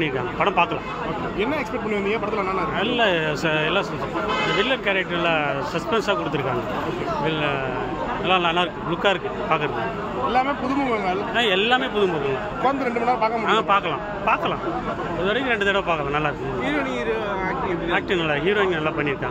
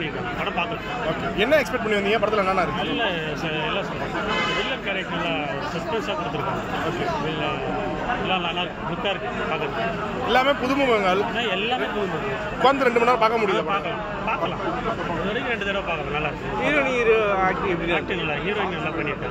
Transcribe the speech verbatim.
படம் பார்த்தோம். என்ன எக்ஸ்பெக்ட் பண்ணி வந்தீங்க? படத்தில் என்ன நல்ல எல்லாம் வில்லன் கேரக்டரில் சஸ்பென்ஸாக கொடுத்துருக்காங்க. எல்லாம் நல்லா இருக்கு, லுக்காக இருக்குது பார்க்குறது. எல்லாமே புதுமுகங்கள், எல்லாமே புதுமுகம். உட்காந்து ரெண்டு மணி நேரம் பார்க்க முடியும். பார்க்கலாம் பார்க்கலாம் இது வரைக்கும் ரெண்டு தடவை பார்க்கலாம். நல்லா இருக்கு. ஹீரோயின் ஆக்டிங் நல்லா, ஹீரோயின் நல்லா பண்ணியிருக்காங்க.